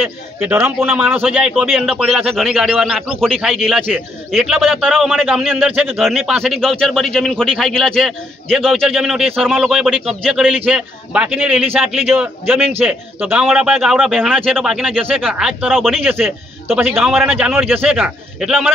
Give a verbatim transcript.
કે ધરમપુરના માણસો જાય તો બી અંદર પડેલા છે ઘણી ગાડીવાળાને આટલું ખોટી ખાઈ ગયેલા છે। એટલા બધા તરાવ અમારે ગામની અંદર છે કે ઘરની પાસેની ગૌચર બધી જમીન ખોટી ખાઈ ગયેલા છે। જે ગૌચર જમીન હતી શર્મા લોકોએ બધી કબજે કરેલી છે, બાકીની રેલી છે આટલી જમીન છે તો ગામવાળા પાસે ગાવડા ભેહણા છે તો બાકીના જશે કા? આજ તરાવ બની જશે તો પછી ગામવાળાના જાનવર જશે કા? એટલે અમારે